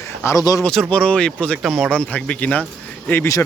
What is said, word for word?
আরও দশ বছর পরেও এই প্রজেক্টটা মডার্ন থাকবে কিনা এই বিষয়টা